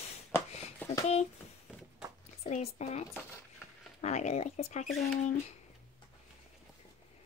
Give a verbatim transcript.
Okay, so there's that. Wow, I really like this packaging.